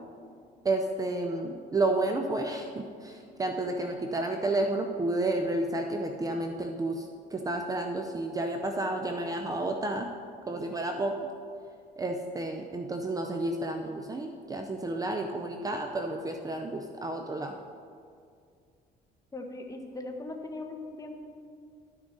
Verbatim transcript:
Este, lo bueno fue que antes de que me quitara mi teléfono pude revisar que efectivamente el bus que estaba esperando sí ya había pasado, ya me había dejado botada, como si fuera pop. Este, entonces no seguí esperando el bus ahí, ya sin celular, incomunicada, pero me fui a esperar el bus a otro lado. ¿Y su teléfono tenía un bien?